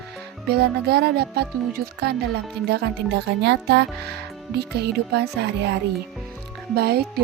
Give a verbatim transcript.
Bela negara dapat diwujudkan dalam tindakan-tindakan nyata di kehidupan sehari-hari, baik di